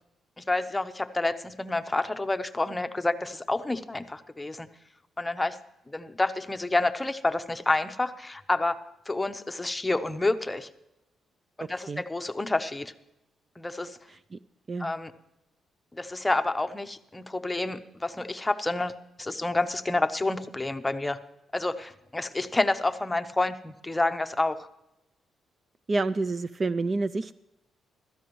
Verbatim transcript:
Ich weiß noch, ich habe da letztens mit meinem Vater drüber gesprochen, der hat gesagt, das ist auch nicht einfach gewesen. Und dann habe ich dann dachte ich mir so: „Ja, natürlich war das nicht einfach, aber für uns ist es schier unmöglich.“ Und das ist der Okay. große Unterschied. Und das ist J ja. ähm, das ist ja aber auch nicht 'n Problem, was nur ich habe, sondern es ist so 'n ganzes Generationenproblem bei mir. Also, es ich kenne das auch von meinen Freunden, die sagen das auch. Ja, und diese feminine Sicht